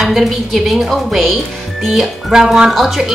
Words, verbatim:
I'm going to be giving away the Revlon Ultra